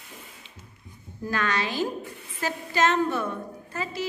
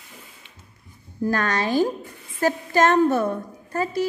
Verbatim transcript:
ninth September, thirteenth